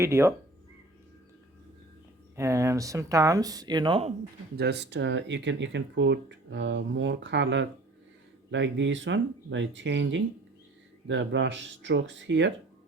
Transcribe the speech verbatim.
video, and sometimes you know just uh, you can you can put uh, more color like this one by changing the brush strokes here.